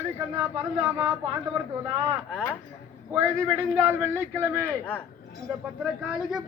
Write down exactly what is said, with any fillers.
பரந்தாமா பாண்டவர் தோழா பொழுது விடிந்தால் வெள்ளிக்கிழமை இந்த பத்திரக்காளிக்கு